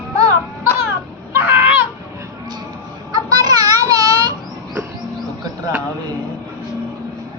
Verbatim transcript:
ఒకటి రావే